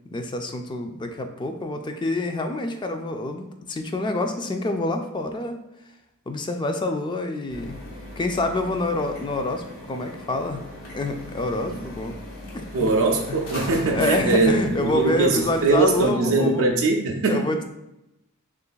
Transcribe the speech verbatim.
nesse assunto daqui a pouco, eu vou ter que realmente, cara, eu vou eu senti um negócio assim que eu vou lá fora observar essa lua e quem sabe eu vou no, horó- no horóscopo, como é que fala? É horóscopo? O horóscopo? É, É, eu vou o ver, que as visualizar a estrelas estão lua, dizendo para vou, ti? eu vou